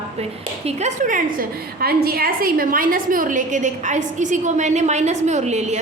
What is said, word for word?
पे, ठीक है स्टूडेंट्स। हाँ जी, ऐसे ही मैं माइनस में और लेके देख, इस इसी को मैंने माइनस में और ले लिया,